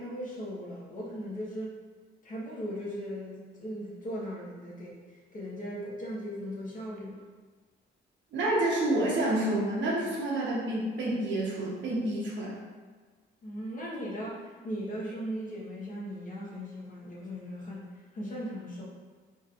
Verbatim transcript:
他会收了，我可能就是还不如就是嗯坐那儿呢，给给人家降低工作效率。那这是我想收的，那不是从小被被憋出被逼出来。嗯，那你的你的兄弟姐妹像你一样很喜欢，就是很很擅长收。